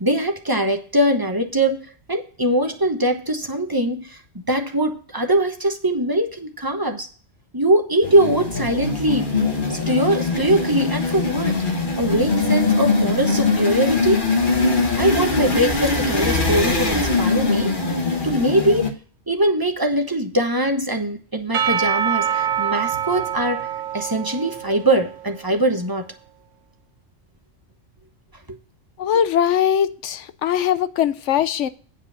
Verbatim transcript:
They had character, narrative, and emotional depth to something that would otherwise just be milk and carbs. You eat your oats silently, stoic- stoically, and for what? A vague sense of moral superiority? I want my breakfast to tell a story to inspire me, to maybe even make a little dance and in my pajamas. Mascots are essentially fiber, and fiber is not. All right, I have a confession.